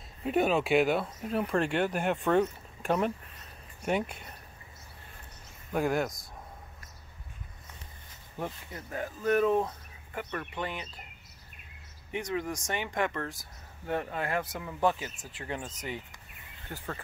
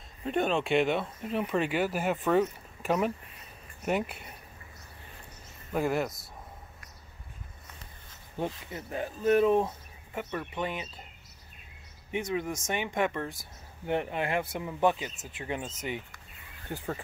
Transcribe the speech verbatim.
They're doing okay though. They're doing pretty good. They have fruit coming, I think. Look at this. Look at that little pepper plant. These were the same peppers that I have some in buckets that you're going to see. Just for